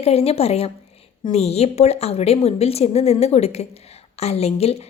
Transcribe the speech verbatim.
കഴിഞ്ഞ് പറയാം. നീ ഇപ്പോൾ അവരുടെ മുൻപിൽ ചെന്ന് നിന്ന് കൊടുക്ക്, അല്ലെങ്കിൽ